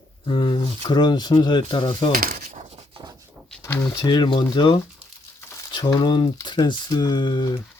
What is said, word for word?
음, 그런 순서에 따라서 음, 제일 먼저 전원 트랜스